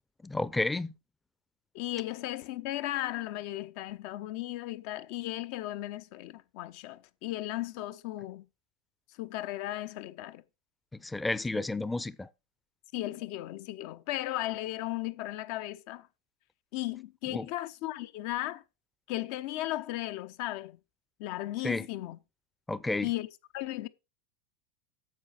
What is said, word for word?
Ok. Y ellos se desintegraron, la mayoría está en Estados Unidos y tal, y él quedó en Venezuela, one shot. Y él lanzó su, su carrera en solitario. Excel- Él siguió haciendo música. Sí, él siguió, él siguió, pero a él le dieron un disparo en la cabeza. Y qué Uf, casualidad que él tenía los drelos, ¿sabes? sí, Larguísimos. ok. Y él sobrevivió.